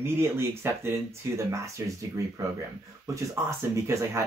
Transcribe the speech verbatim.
immediately accepted into the master's degree program, which is awesome because I had